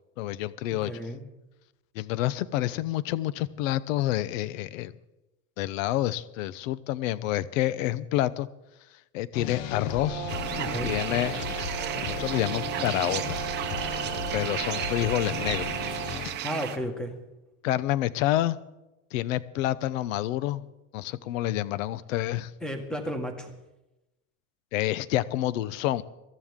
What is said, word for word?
lo vellón Ok. criollo. Y en verdad se parecen mucho, muchos platos de, eh, eh, del lado de- del sur también, porque es que es un plato, eh, tiene arroz y Ok. tiene, nosotros le llamamos caraotas, pero son frijoles negros. Ah, ok, ok. Carne mechada, tiene plátano maduro, no sé cómo le llamarán ustedes, Eh, plátano macho. es ya como dulzón.